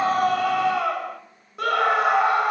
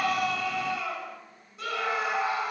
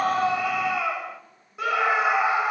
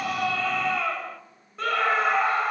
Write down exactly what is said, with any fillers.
(no speech)